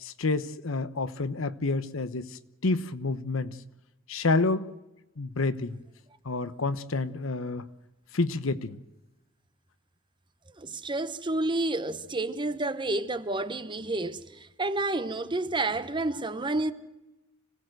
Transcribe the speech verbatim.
Stress uh, often appears as a stiff movements, shallow breathing, or constant uh, fidgeting. Stress truly uh, changes the way the body behaves, and I notice that when someone is